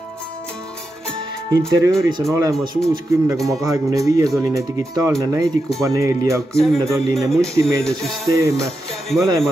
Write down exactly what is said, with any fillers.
Interiööris on olemas uus kümne koma kahekümne viie tolline digitaalne näidikupaneel ja kümne tolline multimeediasüsteem. Mõlemad